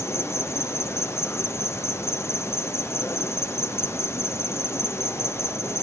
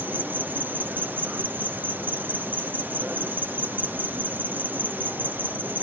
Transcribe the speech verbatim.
(no speech)